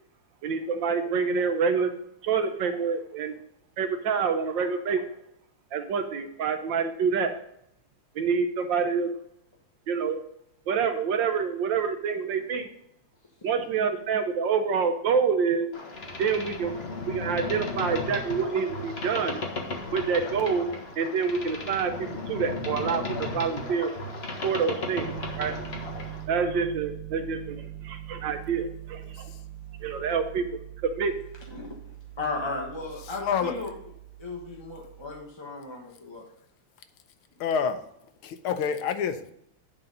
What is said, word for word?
We need somebody bringing in regular toilet paper and paper towels on a regular basis. That's one thing. Find somebody to do that. We need somebody to, you know, whatever, whatever, whatever the things may be. Once we understand what the overall goal is, then we can we can identify exactly what needs to be done with that goal, and then we can assign people to that or allow people to volunteer for those things. Right? That's just a that's just an idea. You know, to help people commit. All right, all right. Well, I um, think it would be more. Why you saying? Uh, okay. I just